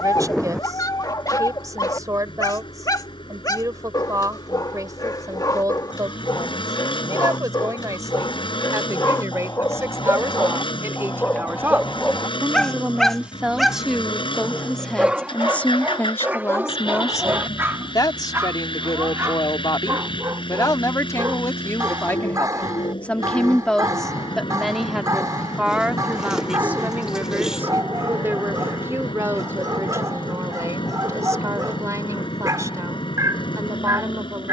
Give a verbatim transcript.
rich gifts, capes and sword belts, and beautiful cloth and bracelets and gold cloak pins. Cleanup was going nicely, at the unit rate of six hours on and eighteen hours off. Then the little man fell to with both his heads and soon finished the last morsel. That's spreading the good old oil, Bobby. But I'll never tangle with you if I can help it. Some came in boats, but many had ridden far through mountains, swimming rivers, for there were few roads with bridges in Norway. The scarlet lining flashed out, and the bottom of a